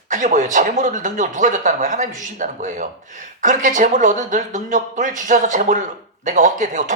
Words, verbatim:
그게 뭐예요? 재물을 얻을 능력을 누가 줬다는 거예요? 하나님이 주신다는 거예요. 그렇게 재물을 얻을 능력을 주셔서 재물을 내가 얻게 되고